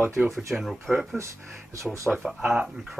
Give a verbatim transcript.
Ideal for general purpose. It's also for art and craft.